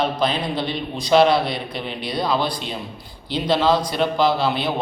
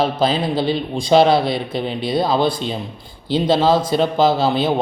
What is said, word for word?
பயணங்களில் உஷாராக இருக்க வேண்டியது அவசியம். இந்த நாள் சிறப்பாக அமைய